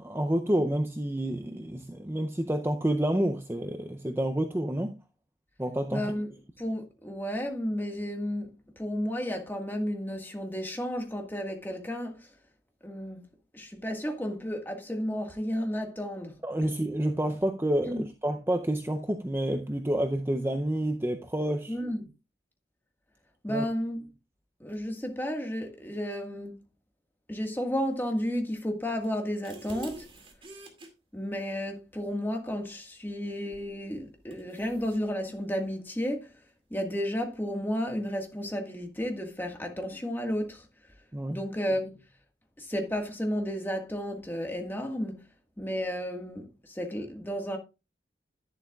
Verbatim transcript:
un retour, même si, même si t'attends que de l'amour, c'est, c'est un retour, non? Genre, t'attends quelque Ben, chose. pour, ouais, mais euh, pour moi, il y a quand même une notion d'échange quand tu es avec quelqu'un. Hum, Je suis pas sûre qu'on ne peut absolument rien attendre. Je suis, je parle pas que, je parle pas question couple, mais plutôt avec tes amis, tes proches. Hum. Ouais. Ben, je sais pas, je- je- j'ai souvent entendu qu'il faut pas avoir des attentes, mais pour moi, quand je suis euh, rien que dans une relation d'amitié, il y a déjà pour moi une responsabilité de faire attention à l'autre. Ouais. Donc, euh, c'est pas forcément des attentes euh, énormes, mais euh, c'est que dans un